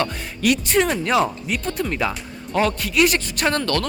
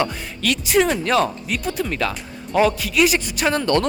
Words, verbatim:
이 층은요 리프트입니다. 어, 기계식 주차는 넣어놓